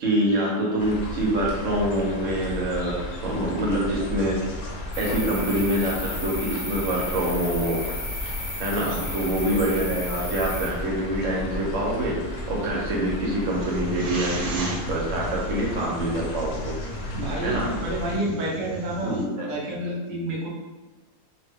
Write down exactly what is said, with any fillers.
कि या तो तुम किसी वर्क फ्रॉम होम में मतलब जिसमें ऐसी कंपनी में जा सकते हो कि जिसमें वर्क फ्रॉम होम हो, है ना, तो वो भी बढ़िया रहेगा कि आप घर से भी टाइम दे पाओगे और घर से भी किसी कंपनी के लिए या किसी स्टार्टअप के लिए काम भी कर पाओगे, है ना।